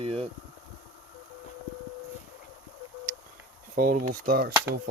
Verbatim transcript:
See it. Foldable stock, still